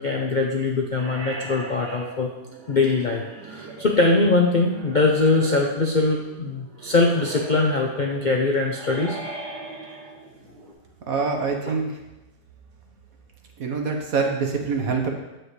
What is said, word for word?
and gradually become a natural part of uh, daily life. So tell me one thing: does uh, self self discipline help in career and studies? Uh, I think you know that self discipline help